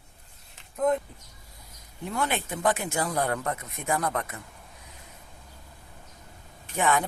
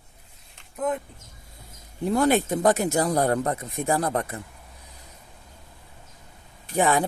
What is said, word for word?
Oy. Limon ektim. Bakın canlarım. Bakın fidana bakın. Yani